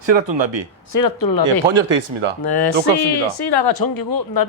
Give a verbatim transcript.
시라툰 나비. 시라툰 나비. 예, 번역되어 있습니다. 네. 녹았습니다. 시, 시라가 전기고 나비